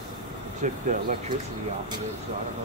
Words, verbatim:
took the electricity off of it, so I don't know